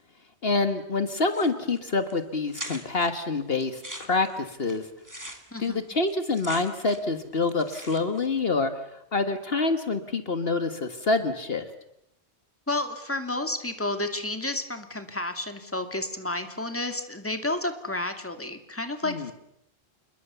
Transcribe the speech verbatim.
And when someone keeps up with these compassion based practices, do the Mhm. changes in mindset just build up slowly, or are there times when people notice a sudden shift? Well, for most people, the changes from compassion focused mindfulness, they build up gradually, kind of like Hmm.